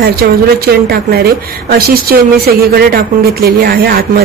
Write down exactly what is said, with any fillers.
बाहेरच्या बाजूला चेन टाकणार आहे. अशीच चेन मी सगळीकडे टाकून घेतलेली आहे आतमध्ये.